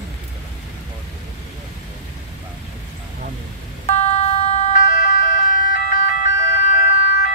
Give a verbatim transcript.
(no speech)